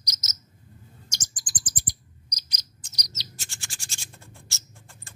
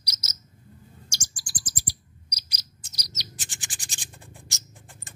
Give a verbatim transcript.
(no speech)